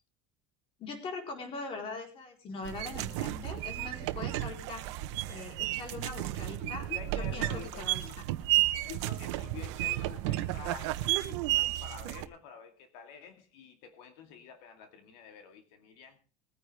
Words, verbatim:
Yo te recomiendo de verdad esa de Sin Novedad en el Frente. Es más, si puedes ahorita eh, echarle una buscadita. Yo pienso que te va a gustar. Para verla, para ver qué tal es. Y te cuento enseguida apenas la termine de ver, ¿oíste, Miriam?